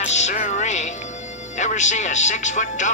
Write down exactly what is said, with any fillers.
Sirree. Ever see a six-foot tall